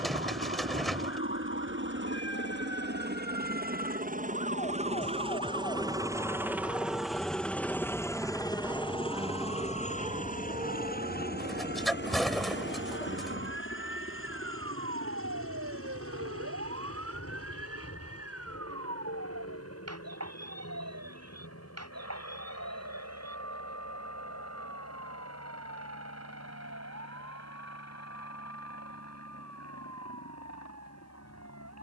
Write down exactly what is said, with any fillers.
(no speech)